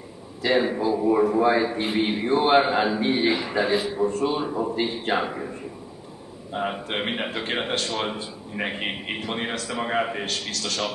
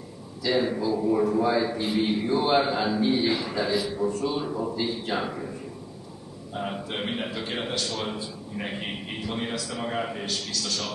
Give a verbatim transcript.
ten of worldwide T V viewers and digital sponsor of this championship. Hát minden tökéletes volt, mindenki itthon érezte magát, és biztosan